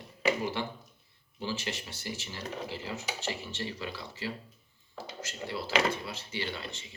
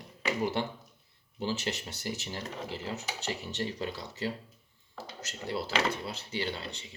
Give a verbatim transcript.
Buradan bunun çeşmesi içine geliyor. Çekince yukarı kalkıyor. Bu şekilde bir otomatiği var. Diğeri de aynı şekilde.